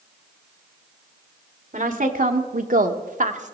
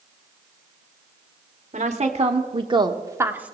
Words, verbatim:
When I say come, we go, fast.